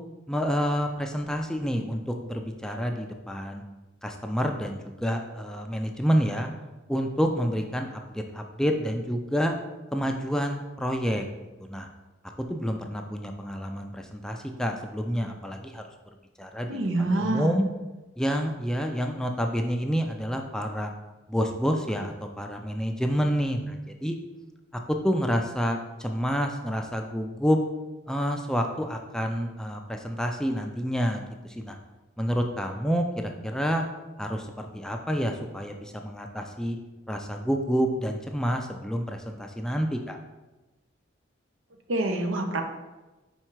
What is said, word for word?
Me eee, presentasi nih untuk berbicara di depan customer dan juga, eee, manajemen ya, untuk memberikan update-update dan juga kemajuan proyek gitu. Nah, aku tuh belum pernah punya pengalaman presentasi Kak sebelumnya, apalagi harus berbicara di Iya, depan umum yang ya yang notabene ini adalah para bos-bos ya atau para manajemen nih. Nah, jadi aku tuh ngerasa cemas, ngerasa gugup, eee, sewaktu akan, eee, presentasi nantinya gitu sih. Nah, menurut kamu kira-kira harus seperti apa ya supaya bisa mengatasi rasa gugup dan cemas sebelum presentasi nanti, Kak? oke. Wah,